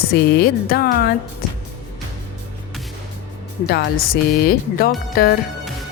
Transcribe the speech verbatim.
से दांत, डाल से डॉक्टर।